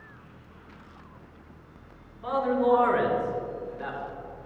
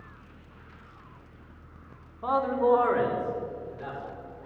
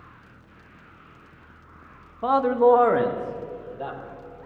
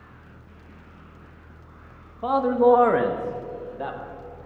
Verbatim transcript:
Father Lawrence, that one.